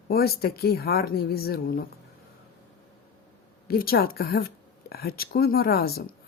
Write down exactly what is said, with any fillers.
Ось такий гарний візерунок. Дівчатка, гачкуймо разом,